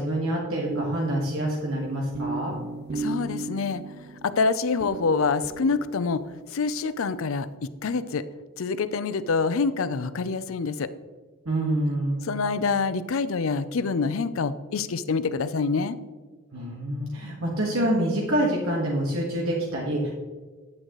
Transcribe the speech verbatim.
自分に合っているか判断しやすくなりますか？そうですね。新しい方法は少なくとも数週間からいっかげつ続けてみると変化がわかりやすいんです。うーん。その間、理解度や気分の変化を意識してみてくださいね。うーん。私は短い時間でも集中できたり